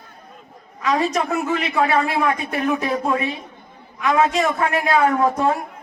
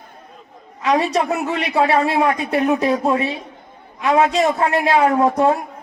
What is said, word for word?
আমি যখন গুলি করে আমি মাটিতে লুটে পড়ি, আমাকে ওখানে নেওয়ার মতন